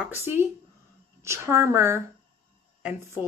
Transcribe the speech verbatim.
Oxy, Charmer, and Full